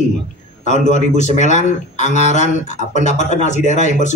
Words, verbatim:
Tahun dua ribu sembilan anggaran pendapatan asli daerah yang bersumber